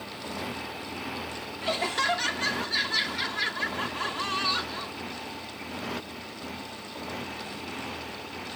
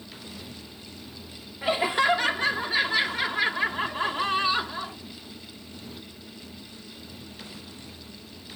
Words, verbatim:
(no speech)